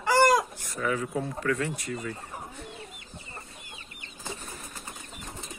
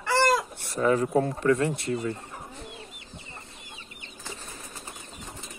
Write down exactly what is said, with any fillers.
Serve como preventivo aí.